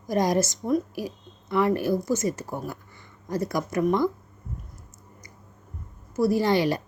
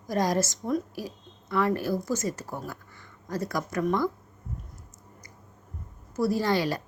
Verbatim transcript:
ஒரு அரை ஸ்பூன் ஆணி உப்பு சேர்த்துக்கோங்க. அதுக்கப்புறமா புதினா இலை